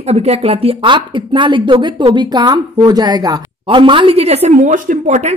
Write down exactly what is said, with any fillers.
अभी क्या कहलाती है। आप इतना लिख दोगे तो भी काम हो जाएगा। और मान लीजिए जैसे मोस्ट इंपॉर्टेंट